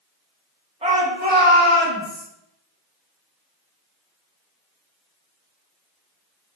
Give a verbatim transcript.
Advance!